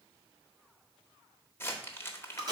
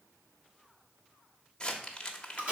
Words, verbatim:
(no speech)